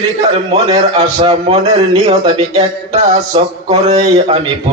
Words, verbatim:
মনের আশা মনের নিয়ত আমি একটা চক্করে আমি